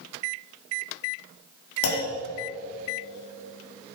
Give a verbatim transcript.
(no speech)